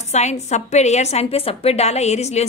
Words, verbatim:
sign सब पे air sign पे सब पे डाला, एरिस लियो